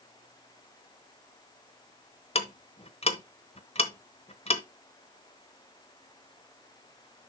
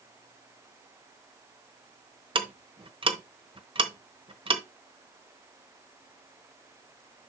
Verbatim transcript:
(no speech)